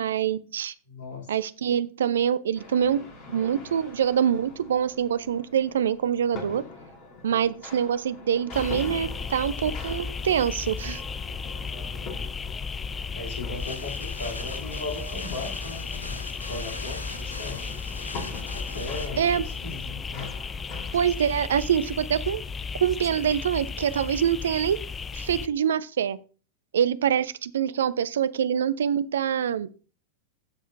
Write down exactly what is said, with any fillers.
Mas Nossa. acho que ele também, ele também é um muito, jogador muito bom, assim, gosto muito dele também como jogador. Mas esse negócio dele também, né, tá um pouco tenso. É, isso é um pouco complicado, né? Não joga tão baixo, né? Joga pouco, é. Pois é, assim, fico até com, com pena dele também, porque talvez não tenha nem feito de má fé. Ele parece que, tipo, que é uma pessoa que ele não tem muita